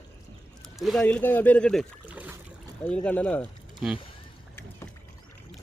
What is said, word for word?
இழுக்கா இழுக்காங்க அப்படியே இருக்கட்டு இழுக்காண்டனா ம்